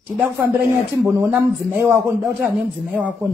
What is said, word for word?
Tida kufambira nyati mbonoona mudzimai wako, ndida kuti ane mudzimai wako.